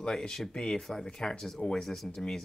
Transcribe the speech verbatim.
like it should be if like the characters always listen to music.